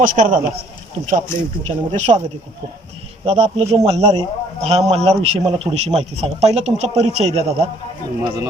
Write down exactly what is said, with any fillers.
नमस्कार दादा, तुमचं आपल्या यूट्यूब चॅनलमध्ये स्वागत आहे. खूप खूप दादा, आपला जो मल्हार आहे हा मल्हार विषयी मला थोडीशी माहिती सांगा. पहिला तुमचा परिचय द्या दादा. माझं